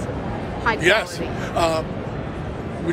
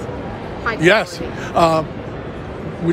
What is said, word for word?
High yes. Um,